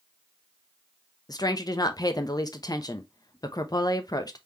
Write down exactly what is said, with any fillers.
The stranger did not pay them the least attention, but Cropole approached